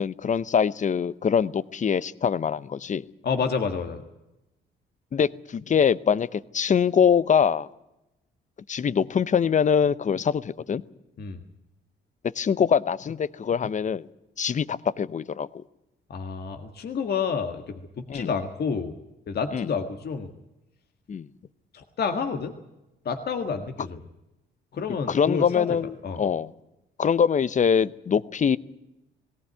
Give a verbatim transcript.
그런 사이즈, 그런 높이의 식탁을 말하는 거지. 어, 맞아, 맞아, 맞아. 근데 그게 만약에 층고가 그 집이 높은 편이면은 그걸 사도 되거든. 음. 근데 층고가 낮은데 그걸 하면은 집이 답답해 보이더라고. 아, 층고가 이렇게 높지도 응, 않고 낮지도 응, 않고 좀 응. 적당하거든? 낮다고도 안 느껴져. 그러면 그런 그걸 사도 될까? 거면은 어. 어 그런 거면 이제 높이